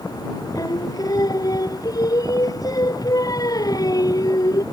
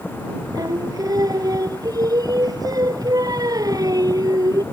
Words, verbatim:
I'm gonna be so bright.